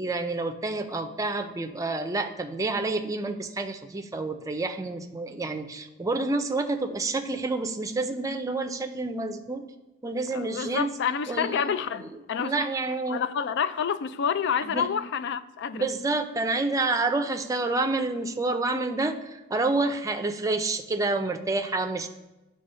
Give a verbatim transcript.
يعني لو التهب او تعب بيبقى لا، طب ليه عليا بايه؟ ما البس حاجه خفيفه وتريحني، مش م... يعني. وبرضه في نفس الوقت هتبقى الشكل حلو، بس مش لازم بقى اللي هو الشكل المظبوط ولازم بالظبط، الجينز انا مش خارجه وال... اقابل حد، انا مش لا يعني. انا خلاص رايح اخلص مشواري وعايزه ب... اروح، انا مش قادره. بالظبط، انا عايزه اروح اشتغل واعمل مشوار واعمل ده، اروح ريفريش كده ومرتاحه، مش